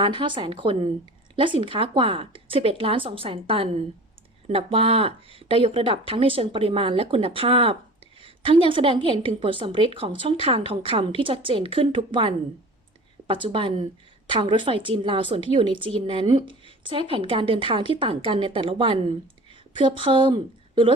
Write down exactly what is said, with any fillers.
ล้านห้าแสนคนและสินค้ากว่าสิบเอ็ดล้านสองแสนตันนับว่าได้ยกระดับทั้งในเชิงปริมาณและคุณภาพทั้งยังแสดงเห็นถึงผลสำฤทธิ์ของช่องทางทองคำที่ชัดเจนขึ้นทุกวันปัจจุบันทางรถไฟจีนลาวส่วนที่อยู่ในจีนนั้นใช้แผนการเดินทางที่ต่างกันในแต่ละวันเพื่อเพิ่มหรือลด